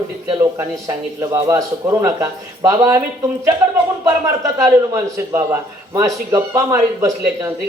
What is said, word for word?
तिथल्या लोकांनी सांगितलं बाबा असं करू नका बाबा, आम्ही तुमच्याकडे बघून परमार्थात आलेलो माणसं बाबा. मग अशी गप्पा मारीत बसल्याच्या नंतर